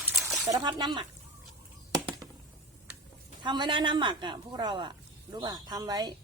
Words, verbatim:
สารพัดน้ำหมักทำไว้นะน้ำหมักอ่ะพวกเราอ่ะรู้ป่ะทำไว้